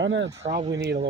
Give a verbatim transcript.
I'm gonna probably need a little